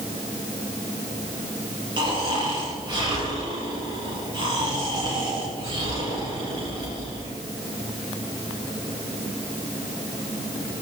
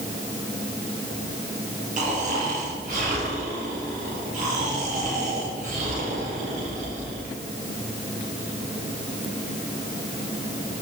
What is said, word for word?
(no speech)